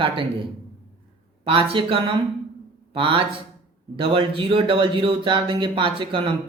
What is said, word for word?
काटेंगे। पाँच एक का नम पाँच, डबल जीरो डबल जीरो उतार देंगे, पाँच एक का नम